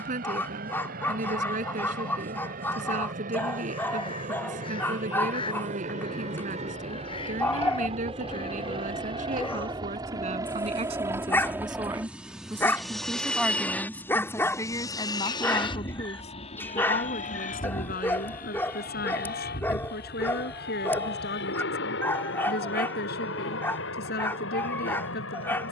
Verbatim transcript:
plenty of them, and it is right there should be, to set off the dignity of the prince, and for the greater glory of the king's majesty. During the remainder of the journey, the licentiate held forth to them on the excellences of the sword, with such conclusive arguments, and such figures and mathematical proofs, that all were convinced of the value of the science, and Corchuelo cured of his dogmatism. It is right there should be, to set off the dignity of the prince,